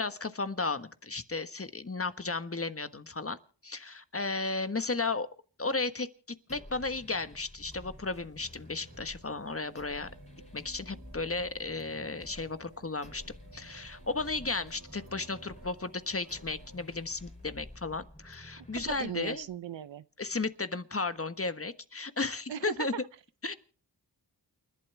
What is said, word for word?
biraz kafam dağınıktı. İşte ne yapacağımı bilemiyordum falan. Ee, mesela oraya tek gitmek bana iyi gelmişti. İşte vapura binmiştim Beşiktaş'a falan, oraya buraya gitmek için. Hep böyle e, şey vapur kullanmıştım. O bana iyi gelmişti. Tek başına oturup vapurda çay içmek, ne bileyim simit demek falan. Güzeldi. Bir nevi. Simit dedim, pardon, gevrek.